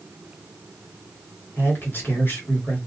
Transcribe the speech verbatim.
Ed could scarce repress